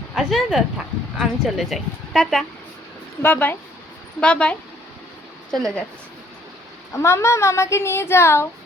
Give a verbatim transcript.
আছে না তো? থাক, আমি চলে যাই। টাটা, বাবাই বাবাই, চলে যাচ্ছি। মাম্মা, মামাকে নিয়ে যাও।